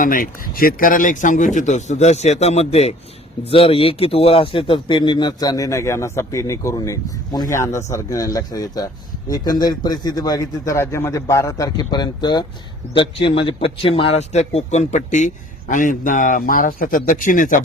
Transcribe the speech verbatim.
नाही. शेतकऱ्याला एक सांगू इच्छितो, जर शेतामध्ये जर एकीत ओळ असले तर पेरणी न चांदी न घ्या, नसा पेरणी करू नये म्हणून हे अंदाज सारखं लक्षात घ्यायचा. एकंदरीत परिस्थिती बघितली तर राज्यामध्ये बारा तारखेपर्यंत दक्षिण म्हणजे पश्चिम महाराष्ट्र, कोकण पट्टी आणि महाराष्ट्राच्या दक्षिणेचा